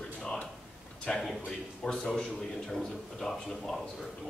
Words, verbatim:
It's not technically or socially in terms of adoption of models or the